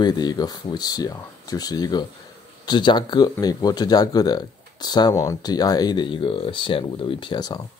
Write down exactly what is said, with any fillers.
贵的一个服务器啊，就是一个芝加哥美国芝加哥的三网 G I A 的一个线路的 V P S 啊。